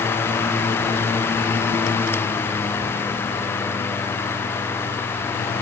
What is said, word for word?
(no speech)